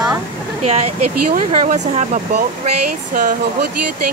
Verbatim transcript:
Yeah, if you and her was to have a boat race, uh, who do you think